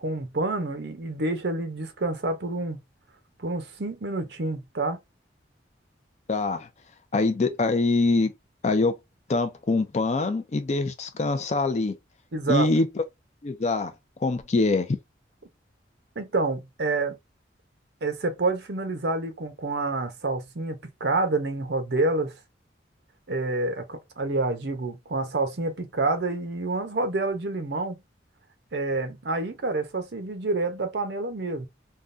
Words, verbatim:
com um pano e, e deixa ali descansar por um, por uns cinco minutinhos, tá? Tá. Aí, de- aí, aí eu tampo com um pano e deixo descansar ali. Exato. E para finalizar, como que é? Então, é, você pode finalizar ali com, com a salsinha picada, né, em rodelas. É, co- aliás, digo, com a salsinha picada e umas rodelas de limão. É, aí, cara, é só servir direto da panela mesmo.